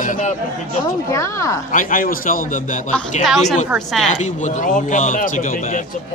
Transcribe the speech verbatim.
Oh yeah. I, I was telling them that like Gabby would, Gabby would love to go back.